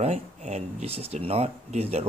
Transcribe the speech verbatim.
right? And this is the knot, this is the